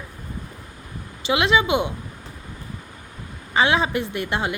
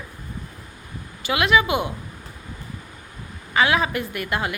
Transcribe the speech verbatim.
চলে যাব, আল্লাহ হাফেজ দেই তাহলে।